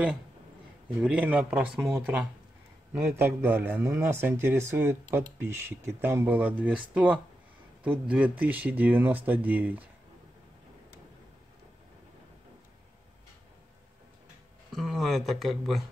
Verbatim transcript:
и время просмотра, ну и так далее. Но нас интересуют подписчики. Там было двести, тут две тысячи девяносто девять. Ну это как бы